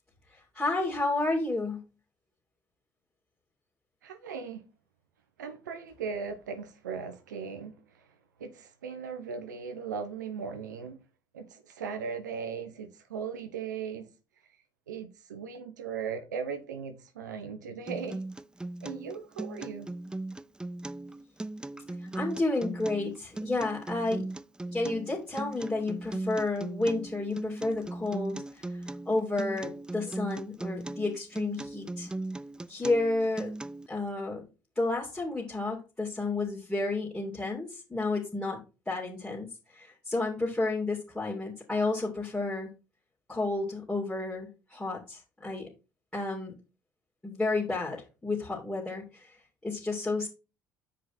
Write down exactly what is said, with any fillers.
Hi, how are you? Hi, I'm pretty good. Thanks for asking. It's been a really lovely morning. It's Saturdays, it's holidays, it's winter. Everything is fine today. And you, how are you? I'm doing great. Yeah, uh, yeah, you did tell me that you prefer winter, you prefer the cold over the sun or the extreme heat. Here, uh, the last time we talked, the sun was very intense. Now it's not that intense. So I'm preferring this climate. I also prefer cold over hot. I am very bad with hot weather. It's just so